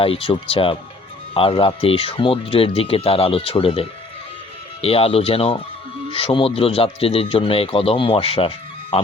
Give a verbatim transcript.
তাই চুপচাপ, আর রাতে সমুদ্রের দিকে তার আলো ছড়ে দেয়। এ আলো যেন সমুদ্র যাত্রীদের জন্য এক অদম্য আশ্বাস।